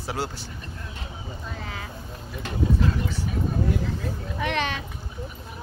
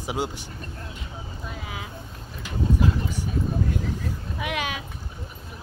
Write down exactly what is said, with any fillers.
Saludos pues. Hola. Hola.